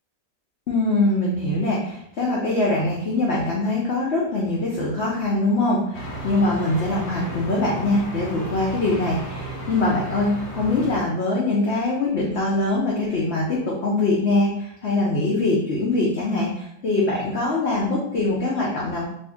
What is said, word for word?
Ừm, mình hiểu nè, chắc là cái giai đoạn này khiến cho bạn cảm thấy có rất là nhiều cái sự khó khăn, đúng hông? Nhưng mà mình sẽ đồng hành cùng với bạn nha, để vượt qua cái điều này. Nhưng mà bạn ơi, hông biết là với những cái quyết định to lớn về cái việc mà tiếp tục công việc nè, hay là nghỉ việc, chuyển việc chẳng hạn, thì bạn có làm bất kỳ một cái hoạt động nào